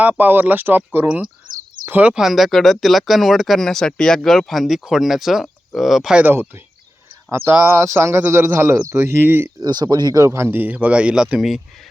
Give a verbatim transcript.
हा पॉवरला स्टॉप करून फळफांद्याकडं तिला कन्वर्ट करण्यासाठी या गळफांदी खोडण्याचं फायदा होतो आहे. आता सांगायचं जर झालं तर ही सपोज ही गळफांदी बघा, हिला तुम्ही